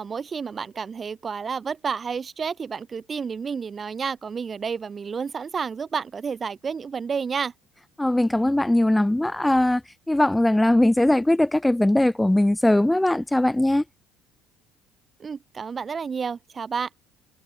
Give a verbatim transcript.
Mỗi khi mà bạn cảm thấy quá là vất vả hay stress thì bạn cứ tìm đến mình để nói nha, có mình ở đây và mình luôn sẵn sàng giúp bạn có thể giải quyết những vấn đề nha. Ờ, mình cảm ơn bạn nhiều lắm á. À, hy vọng rằng là mình sẽ giải quyết được các cái vấn đề của mình sớm á bạn. Chào bạn nha. Ừm, cảm ơn bạn rất là nhiều. Chào bạn.